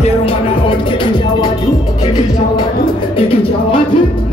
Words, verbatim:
Quero uma na hora que que já wadu, que que já wadu, que que já wadu.